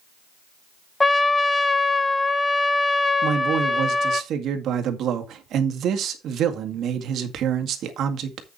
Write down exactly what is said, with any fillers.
My boy was disfigured by the blow, and this villain made his appearance the object